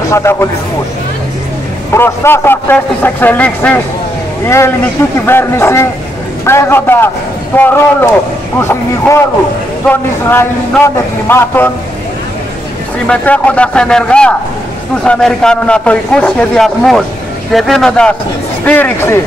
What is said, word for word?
ανταγωνισμούς. Μπροστά σε αυτές τις εξελίξεις, η ελληνική κυβέρνηση, παίζοντας το ρόλο του συνηγόρου των Ισραηλινών εγκλημάτων, συμμετέχοντας ενεργά στους αμερικανονατοικούς σχεδιασμούς και δίνοντας στήριξη